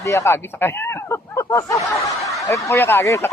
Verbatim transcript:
Kuya Kagi sa kanya. Ay, Kuya Kagi sa